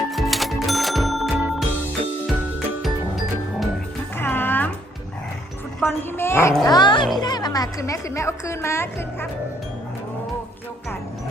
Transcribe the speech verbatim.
ครับฟุตบอลพี่เมฆเอ้ยไม่ได้มามาคืนแม่คืนแม่เอาคืนมาคืนครับโอ้เกี่ยวกัน